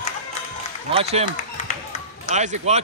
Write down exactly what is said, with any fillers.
Watch him. Isaac, watch.